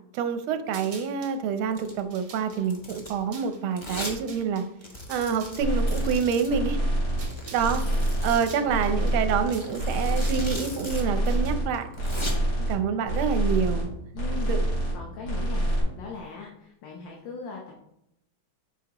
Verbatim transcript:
Trong suốt cái thời gian thực tập vừa qua thì mình cũng có một vài cái ví dụ như là à, học sinh nó cũng quý mến mình ấy. Đó, ờ, chắc là những cái đó mình cũng sẽ suy nghĩ cũng như là cân nhắc lại. Cảm ơn bạn rất là nhiều. Còn cái nữa này, đó là bạn hãy cứ tập